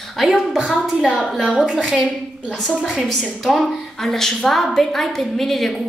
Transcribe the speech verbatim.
היום בחרתי להראות לכם, לעשות לכם סרטון על השוואה בין אייפד מיני לגוגל.